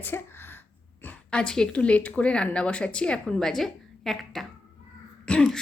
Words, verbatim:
আছে। আজকে একটু লেট করে রান্না বসাচ্ছি, এখন বাজে একটা।